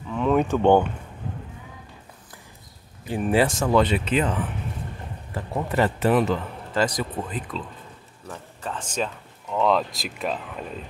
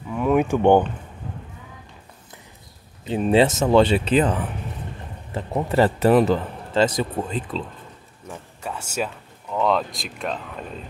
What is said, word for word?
Muito bom. E nessa loja aqui, ó, tá contratando, ó, traz seu currículo na Cássia Ótica. Olha aí.